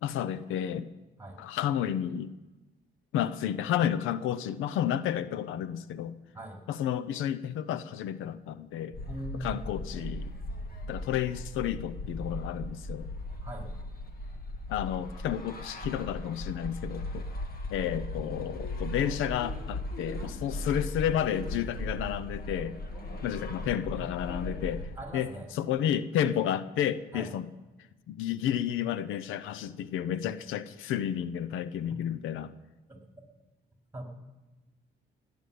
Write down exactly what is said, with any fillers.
朝出て、はい。ハノイに、まあ、着いて、ハノイの観光地、まあ、ハノイ何回か行ったことあるんですけど、はい。まあ、その、一緒に行った人たち初めてだったんで、観光地、だからトレインストリートっていうところがあるんですよ。はい。あの、多分聞いたことあるかもしれないんですけど、えっと、電車があって、そのスレスレまで住宅が並んでて、まあ、住宅の店舗とかが並んでて、で、そこに店舗があって、で、その、ギリギリまで電車が走ってきて、めちゃくちゃスリリングな体験できるみたいな。あの